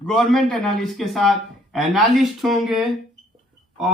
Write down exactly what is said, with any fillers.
government analyst के साथ analyst होंगे